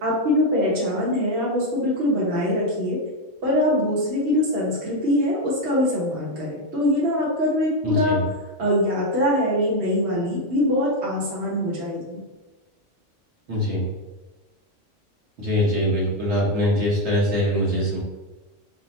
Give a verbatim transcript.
आपकी जो पहचान है आप उसको बिल्कुल बनाए रखिए और आप दूसरे की जो संस्कृति है उसका भी सम्मान करें। तो ये ना आपका जो एक पूरा जी। अ, यात्रा है ये नई वाली भी बहुत आसान हो जाएगी। जी। जी, जी, बिल्कुल, आपने जिस तरह से मुझे सम